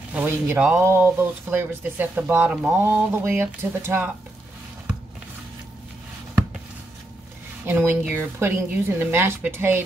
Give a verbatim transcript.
That way you can get all those flavors that's at the bottom all the way up to the top. And when you're putting, using the mashed potato